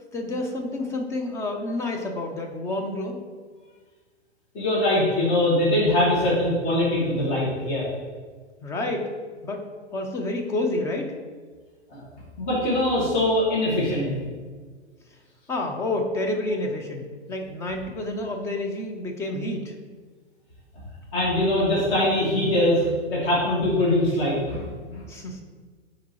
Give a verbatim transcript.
There- There's something something uh, nice about that warm glow. You're right, you know, they did have a certain quality to the light, yeah. Right, but also very cozy, right? But you know, so inefficient. Ah, oh, terribly inefficient. Like ninety percent of the energy became heat. And you know, just tiny heaters that happen to produce light.